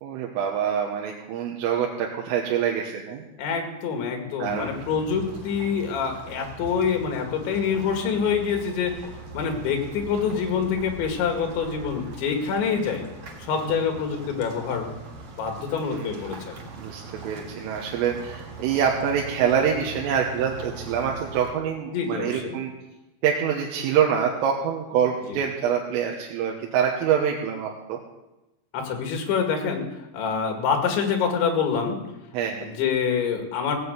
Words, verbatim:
ওরে বাবা! মানে কোন জগৎটা কোথায় চলে গেছেন, হ্যাঁ? একদম, একদম। মানে দারুণ। প্রযুক্তি আ এতই মানে এতটাই নির্ভরশীল হয়ে গিয়েছে যে মানে ব্যক্তিগত জীবন থেকে পেশাগত জীবন যেখানেই যাই, সব জায়গায় প্রযুক্তির ব্যবহার বাধ্যতামূলক হয়ে পড়েছে। বুঝতে পেরেছি। না আসলে এই আপনার এই খেলারই বিষয় নিয়ে আরেকটু জানতে চাচ্ছিলাম। আচ্ছা যখনই জি, জি মানে অবশ্যই। এরকম টেকনোলজি ছিল না, তখন গল্ফ জি। যে যারা প্লেয়ার ছিল আরকি, তারা কিভাবে এগুলা মাপতো? আচ্ছা বিশেষ করে দেখেন আ বাতাসের যে কথাটা বললাম হ্যাঁ, হ্যাঁ। যে আমার